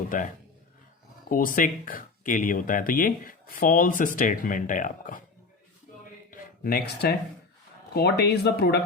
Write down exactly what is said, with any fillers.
होता है, कोसेक के लिए होता है, तो ये फॉल्स स्टेटमेंट है आपका। नेक्स्ट है cot A is the product